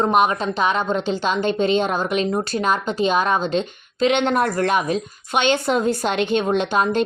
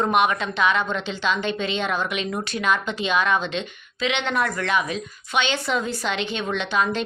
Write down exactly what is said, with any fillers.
மாவட்டம் தாராபுரத்தில் தந்தை பெரியார் அவர்களின் நூற்றி நாற்பத்தி ஆறாவது பிறந்தநாள் விழாவில் ஃபயர் சர்வீஸ் அருகே உள்ள தந்தை